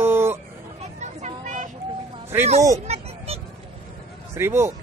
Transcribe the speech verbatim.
Seribu. Seribu.